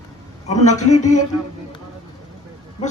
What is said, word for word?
हम नकली D A P